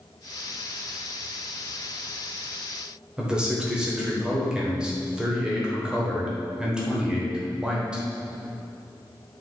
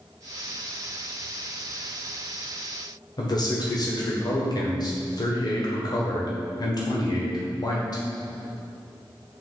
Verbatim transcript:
Of the sixty-six Republicans, thirty-eight were colored and twenty-eight white.